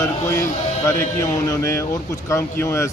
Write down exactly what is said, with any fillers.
कोई कार्य किए उन्होंने और कुछ काम किए हुए